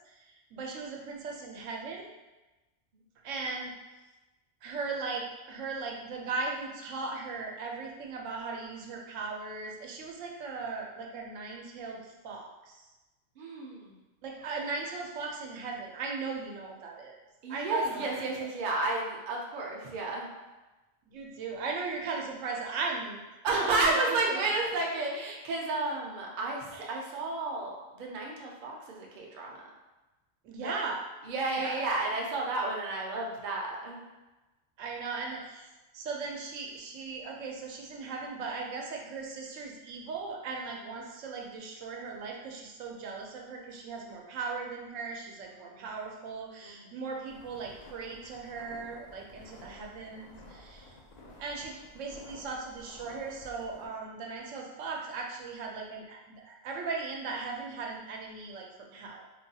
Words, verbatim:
but she was a princess in heaven, and her like her like the guy who taught her everything about how to use her powers. She was like a like a nine-tailed fox. Like a nine-tailed fox in heaven. I know you know what that is. I yes, know yes, yes, yes, yeah. I of course, yeah. You do. I know you're kind of surprised I knew. I was like, wait a second, because um, I, I saw the Nine-Tailed Fox as a K-drama. Yeah. Yeah, yeah, yeah, yeah. And I saw that one and I loved that. I know, and so then she, she, okay, so she's in heaven, but I guess like her sister's evil and like wants to like destroy her life because she's so jealous of her because she has more power than her. She's like more powerful. More people like pray to her, like into the heavens. And she basically sought to destroy her. So um, the Nine-Tailed Fox actually had like an, everybody in that heaven had an enemy like from hell.